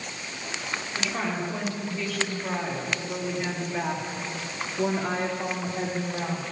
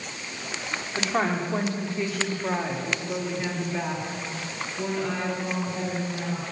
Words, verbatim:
The crime, the point of the patient bride, slowly handed back. One eye upon the head and ground.